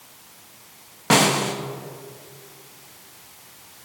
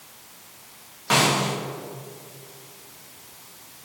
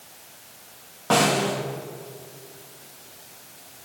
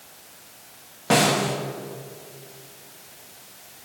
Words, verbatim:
(no speech)